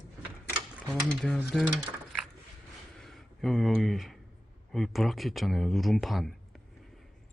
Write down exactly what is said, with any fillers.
하면 되는데, 여기 여기 여기 브라켓 있잖아요. 누름판.